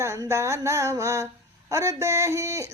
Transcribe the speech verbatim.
चंदनवा और देही